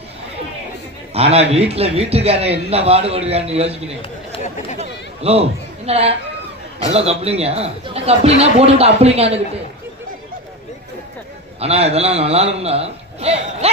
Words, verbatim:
ஆனா வீட்டுல வீட்டுக்காரன் என்ன பாடுபடுவான்னு யோசிக்கிறேன். ஹலோ என்னடா நல்லா கப்ளிங்க கப்ளிங்கா போட்டுவிட்டு அப்படிங்க. ஆனா இதெல்லாம் நல்லா இருக்கும்டா.